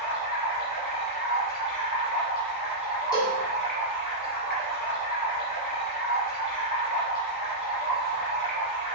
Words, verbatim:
(no speech)